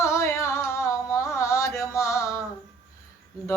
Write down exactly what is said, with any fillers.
আমার মা।